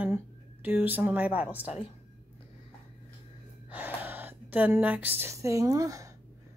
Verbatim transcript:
and do some of my Bible study. The next thing